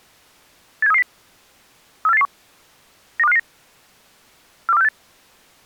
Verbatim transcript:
(no speech)